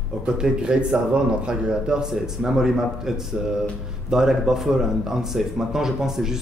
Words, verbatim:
A côté Grade seven, notre agrégateur, c'est memory mapped, it's uh, direct buffer and unsafe. Maintenant, je pense que c'est juste